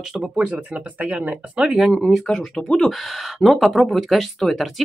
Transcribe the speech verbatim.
чтобы пользоваться на постоянной основе, я не скажу, что буду, но попробовать, конечно, стоит артикул.